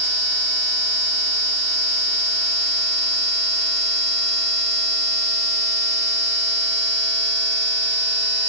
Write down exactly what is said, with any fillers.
(no speech)